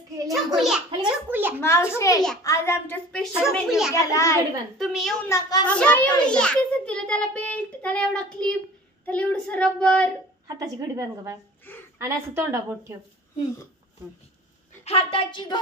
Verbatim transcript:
मावशी आज आमचा स्पेशल मेन्यू केला तुम्ही येऊ नका तिला त्याला बेल्ट त्याला एवढा क्लिप त्याला एवढं रबर हाताची घडी बांध ग बाय आणि असं तोंडा बोट ठेव हाताची